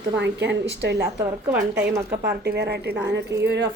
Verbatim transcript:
ഇത് വാങ്ങിക്കാൻ ഇഷ്ടമില്ലാത്തവർക്ക് വൺ ടൈമൊക്കെ പാർട്ടി വെയർ ആയിട്ട് ഇടാനൊക്കെ ഈ ഒരു